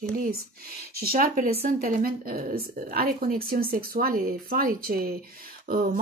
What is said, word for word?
Elis. Și șarpele sunt element, are conexiuni sexuale, falice,